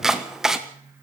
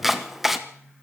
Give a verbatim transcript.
(no speech)